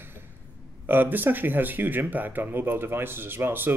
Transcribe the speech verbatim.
Uh, this actually has huge impact on mobile devices as well. So